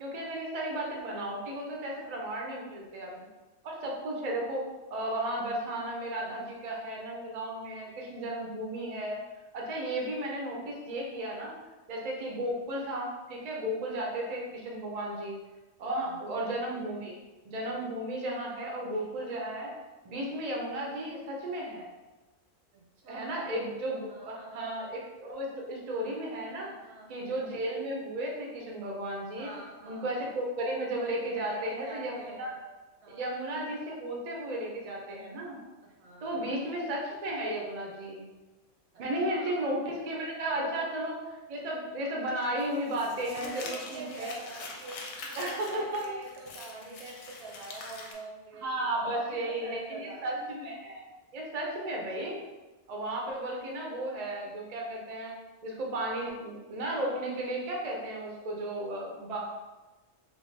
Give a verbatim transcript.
क्योंकि अगर ये सारी बातें बनावटी हो तो ऐसे प्रमाण नहीं मिलते हमें। और सब कुछ है देखो, अ, वहां बरसाना में राधा जी का है, नंदगांव में है, कृष्ण जन्मभूमि है। अच्छा ये भी मैंने नोटिस ये किया ना, जैसे कि गोकुल था, ठीक है, गोकुल जाते थे कृष्ण भगवान जी। और और जन्मभूमि, जन्मभूमि जहाँ है और गोकुल जहाँ है, बीच में यमुना जी सच में है अच्छा है ना, एक जो, हाँ हाँ एक वो स्टोरी में है ना, कि जो हाँ जेल में हुए थे कृष्ण भगवान जी, हाँ उनको हाँ ऐसे टोकरी में जब लेके जाते लेके हैं तो जाते यमुना, हैं। हाँ यमुना जी से होते हुए लेके जाते हैं ना, तो हाँ बीच में सच में है यमुना जी। मैंने ये अच्छा चीज नोटिस की, मैंने कहा अच्छा चलो, ये सब ये सब बनाई हुई बातें हैं, चलो ठीक है। है आपको लगता है ये सब कहानी टेस्ट करवाया होगा फिर हाँ बस यही, पता लेकिन ये चला। सच में है, ये सच में है भाई। और वहां पे बल्कि ना वो है जो क्या कहते हैं, जिसको पानी ना रोकने के लिए क्या कहते हैं उसको, जो अ, बा-